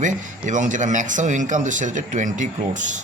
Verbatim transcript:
এবং যেটা maximum income তো সেটা হচ্ছে টোয়েন্টি ক্রোর্স।